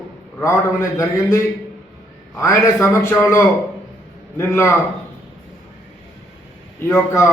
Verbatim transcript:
రావడం అనేది జరిగింది. ఆయన సమక్షంలో నిన్న ఈ యొక్క